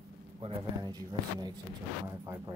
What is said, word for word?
Whatever energy resonates into a higher vibration.